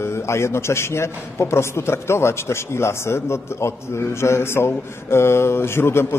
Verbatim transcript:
a jednocześnie po prostu traktować też i lasy, no, od, że są e, źródłem